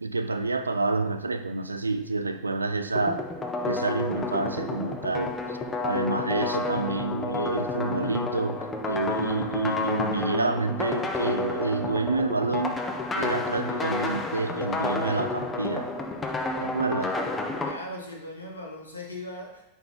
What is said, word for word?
y que perdía pagaba los refrescos. No sé si, si recuerdas esa, esa anécdota, ese comentario. Además de eso, también hubo otro conflicto que fue una, una oportunidad en el que el gobierno de Ecuador Claro, si el dueño del balón se iba